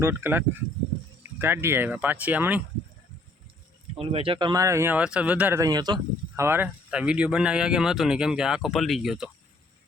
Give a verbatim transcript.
દોઢ કલાક કાઢી આવ્યા પાછી આમણી ઓલી ભાઈ ચક્કર મારે અહીંયા વરસાદ વધારે તો અહીંયા હતો સવારે તો વિડીયો બનાવી આગેમ હતું ને કેમ કે આખો પલળી ગયો હતો